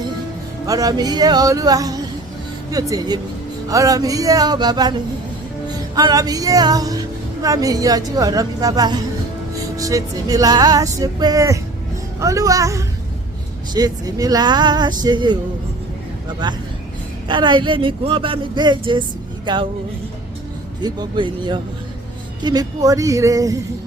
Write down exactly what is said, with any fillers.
ọ̀rọ̀ mi yé Olúwa yóò tẹ̀lé mi ọ̀rọ̀ mi yé ọ bàbá mi ọ̀rọ̀ mi yé ọ bá mi yanjú ọ̀rọ̀ mi bàbá ṣe tèmi là á ṣe pé Olúwa ṣe tèmi là á ṣe o bàbá kára ilé mi kún ọba mi gbé Jésù yíká o kí gbogbo ènìyàn kí mi kú oríire.